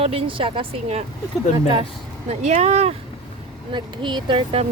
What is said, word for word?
din siya kasi nga nakas, na, yeah, nag-heater kami.